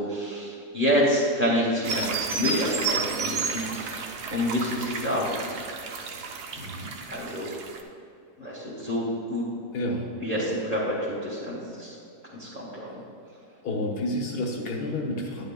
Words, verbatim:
Jetzt kann ich zum ersten Meter und wichtig ist auch. Also, weißt du, so gut ja. wie es dem Körper tut, das kannst du kaum glauben. Und wie siehst du das so generell mit Frauen?